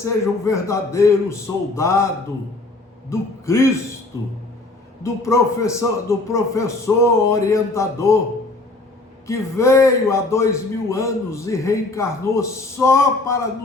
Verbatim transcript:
seja um verdadeiro soldado do Cristo, do professor, do professor orientador, que veio há dois mil anos e reencarnou só para nos